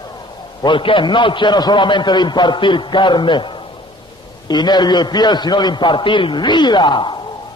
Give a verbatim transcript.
Porque es noche no solamente de impartir carne y nervio y piel, sino de impartir vida.